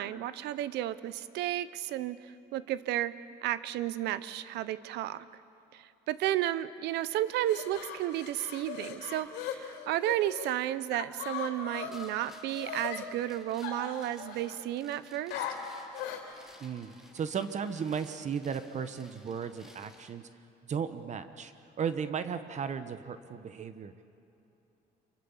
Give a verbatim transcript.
Watch how they deal with mistakes and look if their actions match how they talk. But then, um, you know, sometimes looks can be deceiving. So, are there any signs that someone might not be as good a role model as they seem at first? Mm. So sometimes you might see that a person's words and actions don't match, or they might have patterns of hurtful behavior.